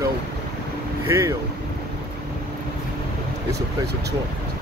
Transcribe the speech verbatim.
Hell is a place of torment.